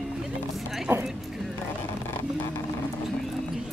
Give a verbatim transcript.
Good girl.